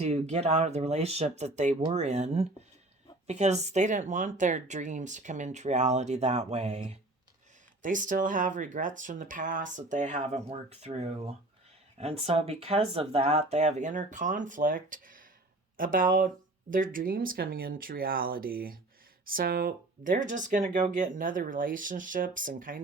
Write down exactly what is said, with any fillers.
to get out of the relationship that they were in because they didn't want their dreams to come into reality that way. They still have regrets from the past that they haven't worked through. And so because of that, they have inner conflict about their dreams coming into reality. So they're just going to go get in other relationships and kind of